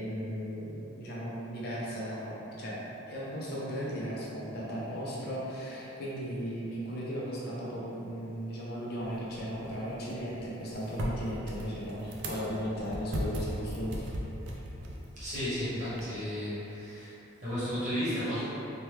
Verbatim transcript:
diciamo diversa da cioè è un posto completamente diverso da dal nostro, quindi mi incuriodiva questo, mhmm, diciamo l'unione che c'è, no, tra l'Occidente e quest'altro continente invece probabilmente ha le sue cose più. Sì, sì, infatti da questo punto di vista è mol